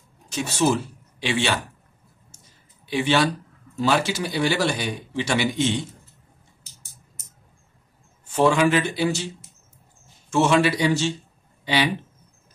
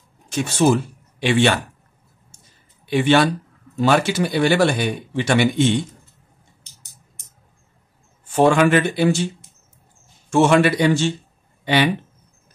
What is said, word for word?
Capsule avian. Avian market में available है vitamin E four hundred M G, two hundred M G and